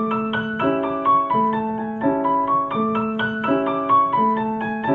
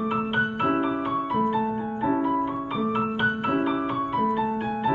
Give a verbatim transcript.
(no speech)